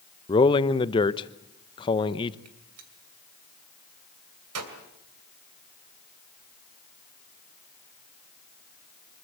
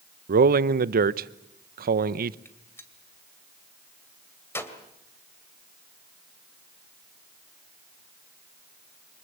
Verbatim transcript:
rolling in the dirt, calling each